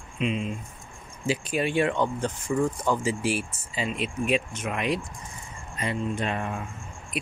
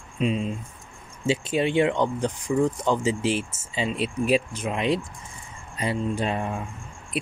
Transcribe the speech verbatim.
hmm, the carrier of the fruit of the dates, and it get dried, and uh, it